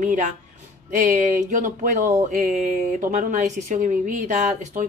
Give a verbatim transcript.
mira, eh, yo no puedo eh, tomar una decisión en mi vida, estoy